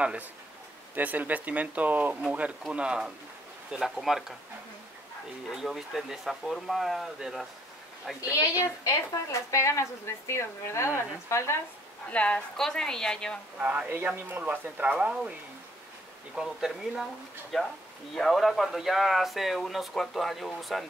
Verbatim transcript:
Es el vestimento mujer cuna de la comarca. Uh-huh. Y ellos visten de esa forma. De las, y ellas estas las pegan a sus vestidos, ¿verdad? Uh-huh. A las faldas, las cosen y ya llevan. Ah, ellas mismas lo hacen trabajo y, y cuando terminan ya. Y ahora cuando ya hace unos cuantos años usan